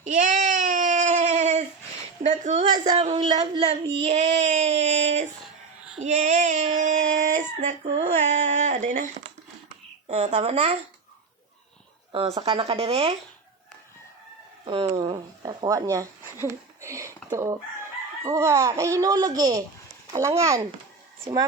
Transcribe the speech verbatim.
Yes! Nakuha sa among love love. Yes! Yes! Nakuha. Aday na. Oh, tama na. Oh, saka na ka dire. Hmm, nakuha niya. Ito. Kuha. Kay hinulog eh. Alangan. Si Mama.